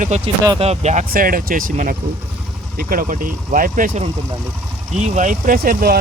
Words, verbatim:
ఇక్కడికి వచ్చిన తర్వాత బ్యాక్ సైడ్ వచ్చేసి మనకు ఇక్కడ ఒకటి వైబ్రేషన్ ఉంటుందండి. ఈ వైబ్రేషన్ ద్వారా